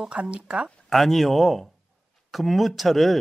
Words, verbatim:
갑니까? 아니요. 근무처를